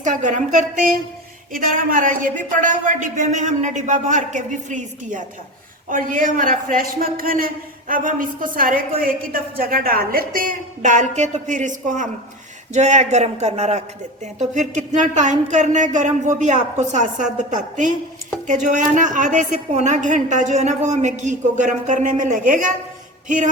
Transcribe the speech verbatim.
इसका गर्म करते हैं। इधर हमारा ये भी पड़ा हुआ डिब्बे में, हमने डिब्बा भर के भी फ्रीज किया था। और ये हमारा फ्रेश मक्खन है। अब हम इसको सारे को एक ही दफ जगह डाल लेते हैं। डाल के तो फिर इसको हम जो है गर्म करना रख देते हैं। तो फिर कितना टाइम करना है गर्म वो भी आपको साथ साथ बताते हैं कि जो है ना आधे से पौना घंटा जो है ना वो हमें घी को गर्म करने में लगेगा। फिर